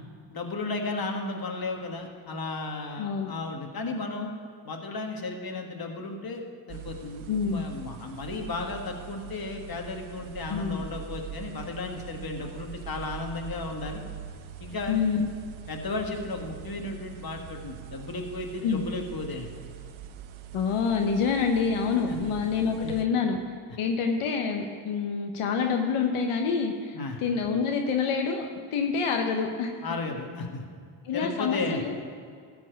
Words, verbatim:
డబ్బులున్నాయి కానీ ఆనందం కొనలేవు కదా! అలా అవును. ఆ! ఉంటుంది. కానీ మనం బతకడానికి సరిపోయినంత డబ్బులుంటే సరిపోతుంది. మ హ్మ్. మ మరీ బాగా తక్కువుంటే పేదరికం ఉంటే ఆనందం హ్మ్. ఉండకపోవచ్చు కానీ బతకడానికి సరిపోయిన డబ్బులుంటే చాలా ఆనందంగా ఉండాలి. ఇంకా హ్మ్. పెద్దవాళ్ళు చెప్పిన ఒక ముఖ్యమైనటువంటి మాటోటుంది. డబ్బులెక్కువైతే హ్మ్. జబ్బులెక్కువవుతాయి. ఓహ్! నిజమేనండి. అవును. మ నేనొకటి విన్నాను. ఏంటంటే హ్మ్, చాలా డబ్బులుంటాయి గానీ, ఆ! తిన్ ఉన్నది తినలేడు, తింటే అరగదు. అరగదు. ఇలా తినకపోతే సమస్యలు